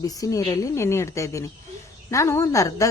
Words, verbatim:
ಬಿಸಿ ನೀರಲ್ಲಿ ನೆನೆ ಇಡ್ತಾ ಇದ್ದೀನಿ. ನಾನು ಒಂದು ಅರ್ಧ